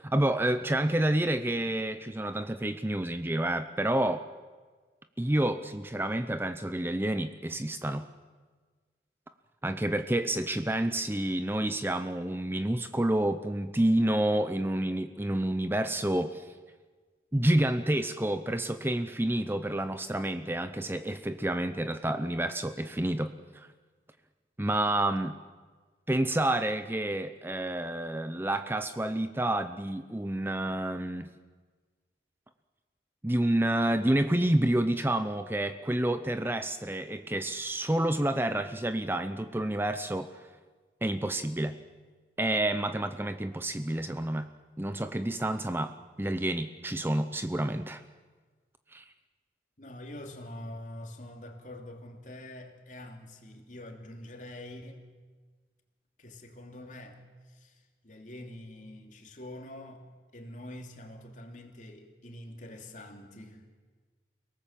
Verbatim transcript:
Ah, boh, eh, c'è anche da dire che ci sono tante fake news in giro, eh, però io sinceramente penso che gli alieni esistano. Anche perché se ci pensi, noi siamo un minuscolo puntino in un, in un universo gigantesco, pressoché infinito per la nostra mente, anche se effettivamente in realtà l'universo è finito. Ma mh, pensare che eh, la casualità di un, ehm, di un, di un equilibrio, diciamo, che è quello terrestre e che solo sulla Terra ci sia vita in tutto l'universo è impossibile. È matematicamente impossibile, secondo me. Non so a che distanza, ma gli alieni ci sono sicuramente. No, io sono, sono d'accordo con te e anzi io aggiungerei che secondo me gli alieni ci sono e noi siamo totalmente ininteressanti.